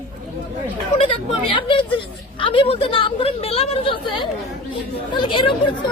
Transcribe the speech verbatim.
আমি বলতে না আমার মেলা মানুষ আছে তাহলে এরকম